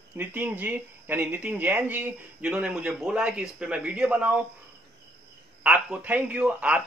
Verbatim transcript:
नितिन जी यानी नितिन जैन जी, जिन्होंने मुझे बोला कि इस पे मैं वीडियो बनाऊं, आपको थैंक यू। आप